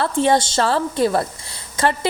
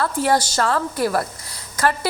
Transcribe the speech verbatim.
रात या शाम के वक्त खट्टे